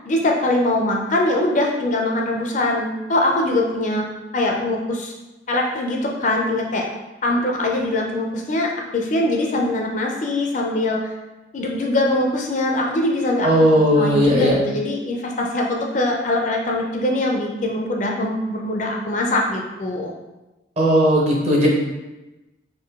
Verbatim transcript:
Jadi setiap kali mau makan, ya udah tinggal makan rebusan. Toh aku juga punya kayak pengukus elektrik gitu kan, tinggal kayak amplok aja di dalam pengukusnya, aktifin, jadi sambil nanak nasi, sambil hidup juga pengukusnya, aku jadi bisa nggak aktif Oh, semuanya iya juga iya. gitu. Jadi investasi aku tuh ke alat elektronik juga nih yang bikin mempudah mempermudah aku masak gitu. Oh gitu, jad